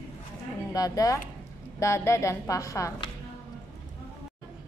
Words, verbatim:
dada, dada dan paha.